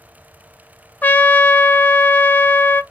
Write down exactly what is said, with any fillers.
(no speech)